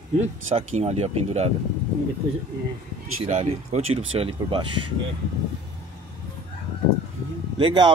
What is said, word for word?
Hum? Saquinho ali, ó, pendurado. E depois, é, tirar ali. Eu tiro pro senhor ali por baixo. É. Legal.